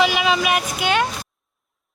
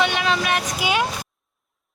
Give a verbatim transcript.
করলাম আমরা আজকে।